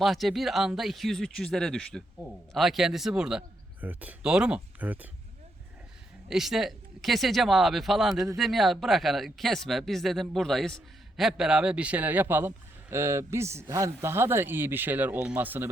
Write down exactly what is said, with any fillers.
bahçe bir anda iki yüz üç yüzlere düştü. Aa, kendisi burada. Evet. Doğru mu? Evet. İşte keseceğim abi falan dedi. Dedim ya bırak hani kesme. Biz dedim buradayız. Hep beraber bir şeyler yapalım. Ee, biz hani daha da iyi bir şeyler olmasını